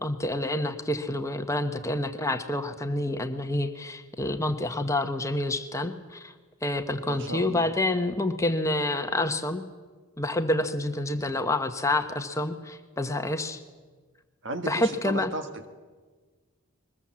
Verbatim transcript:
منطقة لإلنا كتير حلوة، البلد أنت كإنّك قاعد في لوحة فنية قد ما هي المنطقة خضار وجميلة جدًا. آآ ما بلكونتي، شاء الله. وبعدين ممكن آه، أرسم، باحب الرسم جدًا، جدًا، لو أقعد ساعات أرسم بازهقش. عندِك باحب إشي طبخ كمان طبختِ